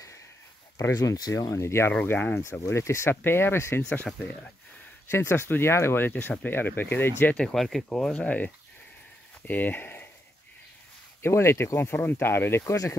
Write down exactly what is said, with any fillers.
presunzione, di arroganza, volete sapere senza sapere, senza studiare volete sapere, perché leggete qualche cosa e, e, e volete confrontare le cose che